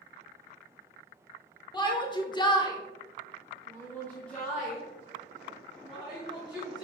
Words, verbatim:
Why won't you die? Why won't you die? Why won't you die?